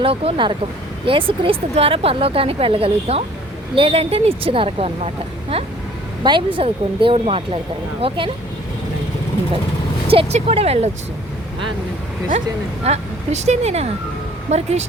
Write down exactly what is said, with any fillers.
పరలోకం నరకం. యేసుక్రీస్తు ద్వారా పరలోకానికి వెళ్ళగలుగుతాం, లేదంటే నిత్య నరకం అనమాట. బైబిల్ చదువుకోండి, దేవుడు మాట్లాడతాడు. ఓకేనా? చర్చికి కూడా వెళ్ళొచ్చు. క్రిస్టియనేనా? మరి క్రిస్టియన్